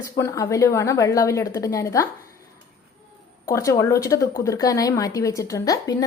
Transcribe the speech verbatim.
Spoon അവലുമാണ്. വെള്ള അവലെടുത്തിട്ട് ഞാനിതാ കുറച്ച് വെള്ളം ഒഴിച്ചിട്ട് കുതിർക്കാനായി മാറ്റി വെച്ചിട്ടുണ്ട്. പിന്നെ